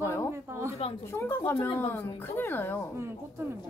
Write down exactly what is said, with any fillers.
어디 방송? 흉가 가면 큰일 나요. 응, 코트는 뭐.